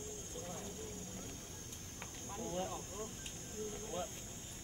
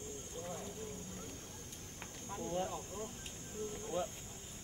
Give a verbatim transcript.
Ủa. Ủa.